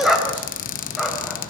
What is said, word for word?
(no speech)